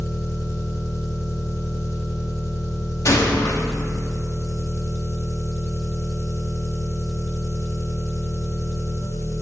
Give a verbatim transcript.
(no speech)